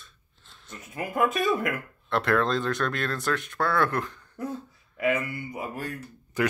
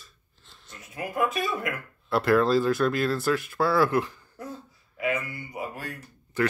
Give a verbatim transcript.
Saskatchewan Part two, apparently. Apparently there's going to be an In Search Tomorrow. And I believe... There's